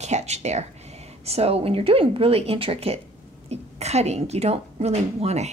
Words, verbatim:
catch there. So when you're doing really intricate cutting, you don't really want to